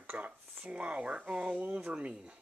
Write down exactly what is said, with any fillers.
got flour all over me.